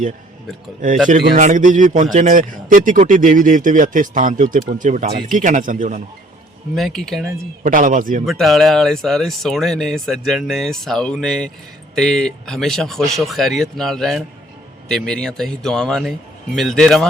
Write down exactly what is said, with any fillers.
ਬਿਲਕੁਲ। ਸ਼੍ਰੀ ਗੁਰੂ ਨਾਨਕ ਦੇਵ ਜੀ ਵੀ ਪਹੁੰਚੇ ਨੇ, ਤੇਤੀ ਕੋਟੀ ਦੇਵੀ ਦੇਵਤੇ ਵੀ ਇੱਥੇ ਸਥਾਨ ਤੇ ਉੱਤੇ ਪਹੁੰਚੇ ਬਟਾਲਾ, ਕੀ ਕਹਿਣਾ ਚਾਹੁੰਦੇ ਉਹਨਾਂ ਨੂੰ? ਮੈਂ ਕੀ ਕਹਿਣਾ ਜੀ, ਬਟਾਲਾ ਵਾਸੀਆਂ ਨੂੰ, ਬਟਾਲਾ ਵਾਲੇ ਸਾਰੇ ਸੋਹਣੇ ਨੇ, ਸੱਜਣ ਨੇ, ਸਾਊ ਨੇ ਤੇ ਹਮੇਸ਼ਾ ਖੁਸ਼ ਹੋ ਖੈਰੀਅਤ ਨਾਲ ਰਹਿਣ ਤੇ ਮੇਰੀਆਂ ਤਾਂ ਇਹੀ ਦੁਆਵਾਂ ਨੇ, ਮਿਲਦੇ ਰਵਾਂ।